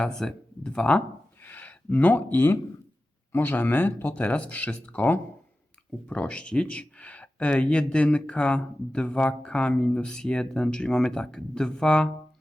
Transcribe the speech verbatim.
razy dwa. No i możemy to teraz wszystko uprościć. Jedynka, dwa k minus jeden, czyli mamy tak, dwa